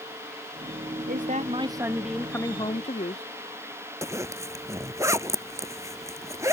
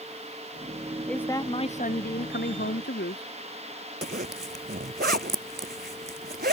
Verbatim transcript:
Is that my sunbeam coming home to roost?